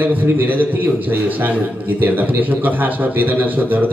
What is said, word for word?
फेरि भेरे जति हुन्छ यो सानो गीत हेर्दा पनि यसो कथा छ वेदना छ दर्द